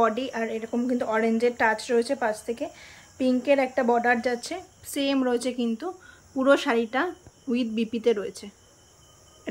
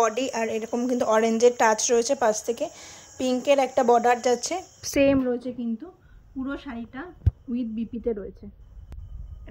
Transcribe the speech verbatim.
Body আর এরকম কিন্তু অরেঞ্জের টাচ রয়েছে, পাশ থেকে পিঙ্কের একটা বর্ডার যাচ্ছে, সেম রয়েছে কিন্তু পুরো শাড়িটা উইথ বিপিতে রয়েছে।